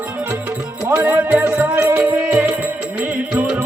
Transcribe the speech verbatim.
કોણે બેસાડીને મીઠું